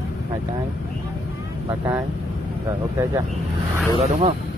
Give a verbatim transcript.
hai cái, ba cái. Rồi ok chưa? Đủ rồi đúng không?